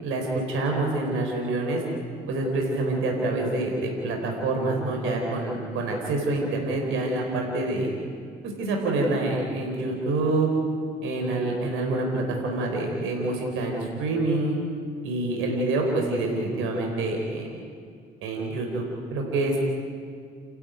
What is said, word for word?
La escuchamos en las reuniones, pues, es precisamente a través de de plataformas, ¿no? Ya con con acceso a Internet, ya en la parte de, pues, quizá ponerla en en YouTube, en al en alguna plataforma de de música en streaming, y el video, pues sí, definitivamente en en YouTube. Creo que es